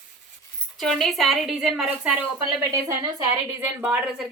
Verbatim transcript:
చూడండి శారీ డిజైన్ మరొకసారి ఓపెన్ లో పెట్టేశాను. Sari design border